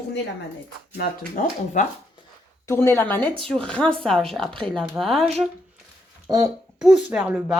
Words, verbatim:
tourner la manette. Maintenant, on va tourner la manette sur rinçage. Après lavage, on pousse vers le bas.